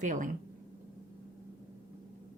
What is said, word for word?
feeling.